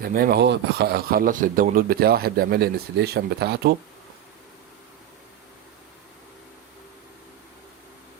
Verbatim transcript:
تمام اهو. خلص الداونلود بتاعه، هيبدا يعمل الانستليشن بتاعته.